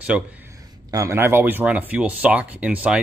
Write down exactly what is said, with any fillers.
So, um, and I've always run a fuel sock inside